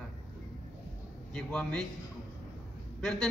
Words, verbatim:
Llegó a México.